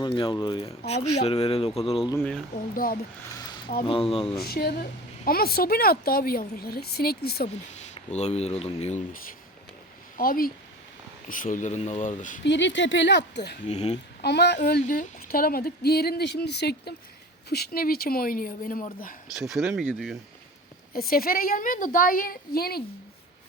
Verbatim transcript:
Yavruları ya. Abi kuşları ya. Vereli o kadar oldu mu ya? Oldu abi. Abi Allah Allah. Kuşları... Ama sabune attı abi yavruları. Sinekli sabune. Olabilir oğlum, niye olmaz? Abi soylarında vardır. Biri tepeli attı. Hı hı. Ama öldü. Kurtaramadık. Diğerini de şimdi söktüm. Kuş ne biçim oynuyor benim orada. Sefere mi gidiyor? E, sefere gelmiyor da daha yeni, yeni